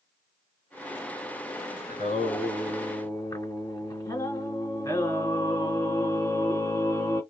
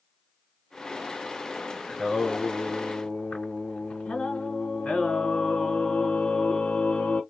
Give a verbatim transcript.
Hello. Hello. Hello.